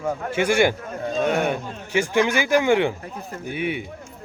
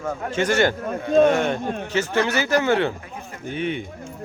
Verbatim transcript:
Keseceksin. He. Kesip temizleyip de mi veriyorsun? İyi.